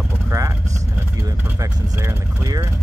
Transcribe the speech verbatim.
A couple cracks and a few imperfections there in the clear.